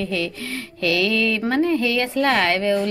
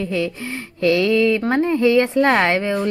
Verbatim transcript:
हे हे माने हे आसला एबे